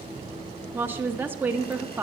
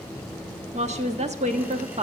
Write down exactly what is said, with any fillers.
While she was thus waiting for her father,